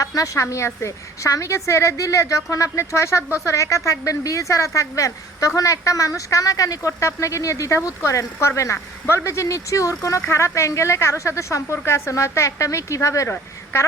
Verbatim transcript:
আপনার স্বামী আছে, স্বামীকে ছেড়ে দিলে যখন আপনি ছয় সাত বছর একা থাকবেন, বিয়ে ছাড়া থাকবেন, তখন একটা মানুষ কানাকানি করতে আপনাকে নিয়ে দ্বিধাবোধ করেন করবে না, বলবে যে নিশ্চয়ই ওর কোনো খারাপ অ্যাঙ্গেলে কারোর সাথে সম্পর্ক আছে, নয়তো একটা মেয়ে কীভাবে রয়।